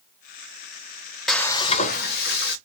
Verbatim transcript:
(no speech)